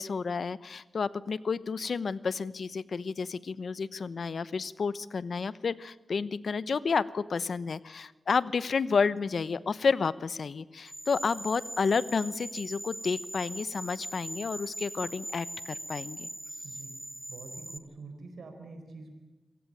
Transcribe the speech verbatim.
हो रहा है, तो आप अपने कोई दूसरे मनपसंद चीज़ें करिए, जैसे कि म्यूज़िक सुनना या फिर स्पोर्ट्स करना या फिर पेंटिंग करना, जो भी आपको पसंद है। आप डिफरेंट वर्ल्ड में जाइए और फिर वापस आइए। तो आप बहुत अलग ढंग से चीज़ों को देख पाएँगे, समझ पाएँगे और उसके अकॉर्डिंग एक्ट कर पाएँगे। जी, बहुत ही खूबसूरती से आपने इस चीज़